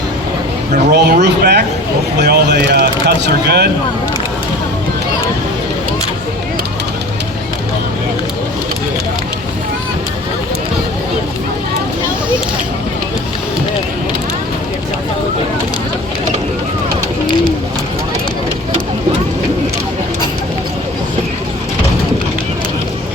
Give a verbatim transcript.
We're gonna roll the roof back. Hopefully all the uh, cuts are good.